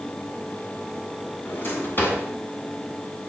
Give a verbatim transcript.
(no speech)